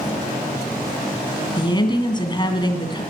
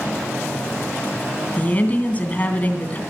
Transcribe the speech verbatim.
The Indians inhabiting the